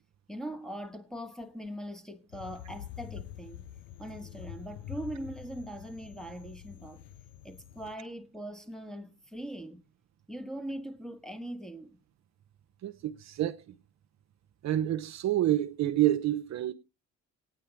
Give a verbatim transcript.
you know, or the perfect minimalistic uh, aesthetic thing on Instagram. But true minimalism doesn't need validation at all. It's quite personal and freeing. You don't need to prove anything. Yes, exactly. And it's so A- ADHD friendly.